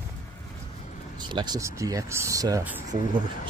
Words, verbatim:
It's Lexus D X uh, four